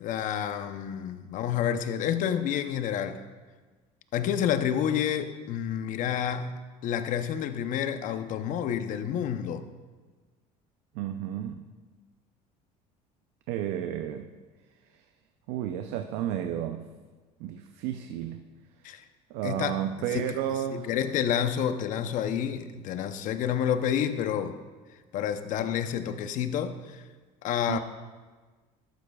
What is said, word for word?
Am, vamos a ver si esto es bien general. ¿A quién se le atribuye, mm, mira, la creación del primer automóvil del mundo? Ujú. Eh, uy, esa está medio difícil. Ah, Esta, si, si pero querés te lanzo, te lanzo ahí, te lanzo- sé que no me lo pedís, pero para darle ese toquecito. Ah,